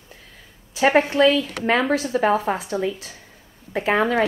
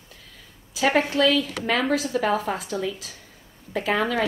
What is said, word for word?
Typically, members of the Belfast elite began their